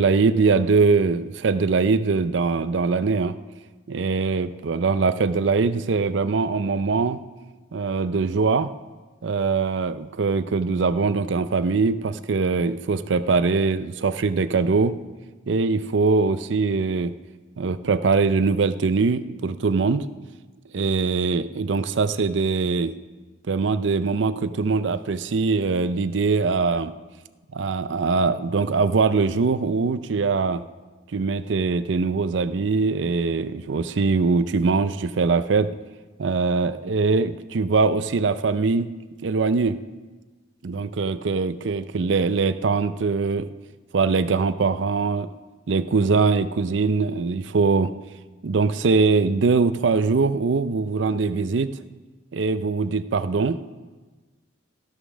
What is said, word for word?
L'Aïd, il y a deux fêtes de l'Aïd dans, dans l'année, hein. Et dans la fête de l'Aïd, c'est vraiment un moment euh, de joie euh, que, que nous avons donc en famille parce qu'il faut se préparer, s'offrir des cadeaux et il faut aussi euh, préparer de nouvelles tenues pour tout le monde. Et, et donc ça, c'est des, vraiment des moments que tout le monde apprécie, euh, l'idée à... À, à, donc avoir le jour où tu as tu mets tes, tes nouveaux habits et aussi où tu manges, tu fais la fête euh, et tu vois aussi la famille éloignée. Donc euh, que, que, que les, les tantes, euh, voir les grands-parents, les cousins et cousines, il faut donc c'est deux ou trois jours où vous vous rendez visite et vous vous dites pardon.